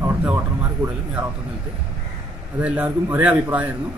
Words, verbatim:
അവിടുത്തെ വോട്ടർമാർ കൂടുതലും ഏറോത്തുനിന്ന് നിൽത്ത്. അതെല്ലാവർക്കും ഒരേ അഭിപ്രായമായിരുന്നു.